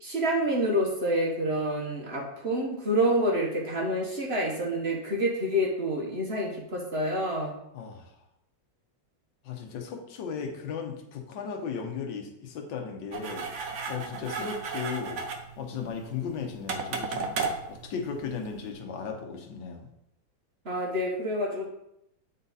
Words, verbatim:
실향민으로서의 그런 아픔 그런 거를 이렇게 담은 시가 있었는데 그게 되게 또 인상이 깊었어요. 아, 아, 진짜 속초에 그런 북한하고 연결이 있- 있었다는 게 어, 진짜 새롭고 어, 진짜 많이 궁금해지네요. 저도 좀 어떻게 그렇게 됐는지 좀 알아보고 싶네요. 아, 네. 그래가지고